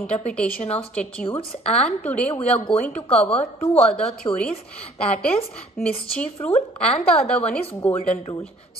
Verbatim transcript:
interpretation of statutes, and today we are going to cover two other theories, that is mischief rule and the other one is golden rule.